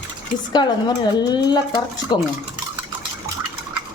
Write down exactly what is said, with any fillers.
Fiscal அந்த மாதிரி நல்லா கரைச்சிக்கோங்க.